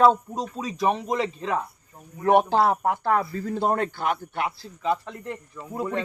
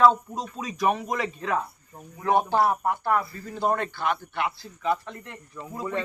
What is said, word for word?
তাও পুরোপুরি জঙ্গলে ঘেরা, লতা পাতা বিভিন্ন ধরনের গাছ গাছ গাছালিতে পুরোপুরি